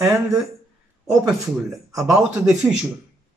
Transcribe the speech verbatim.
and hopeful about the future.